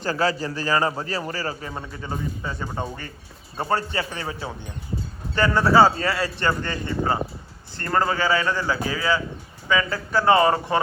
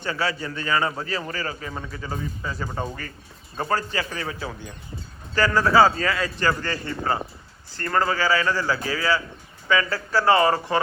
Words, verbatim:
ਚੰਗਾ ਜਿੰਦ ਜਾਣਾ ਵਧੀਆ ਮੂਹਰੇ ਰੱਖ ਕੇ ਮੰਨ ਕੇ ਚਲੋ ਵੀ ਪੈਸੇ ਵਟਾਊਗੀ। ਗੱਬੜ ਚੈੱਕ ਦੇ ਵਿੱਚ ਆਉਂਦੀਆਂ ਤਿੰਨ ਦਿਖਾਤੀਆਂ ਐਚ ਐਫ ਦੀਆਂ ਹੀਪਰਾਂ ਸੀਮਨ ਵਗੈਰਾ ਇਹਨਾਂ ਦੇ ਲੱਗੇ ਹੋਏ ਆ। ਪਿੰਡ ਘਨੌਰ ਖੁਰ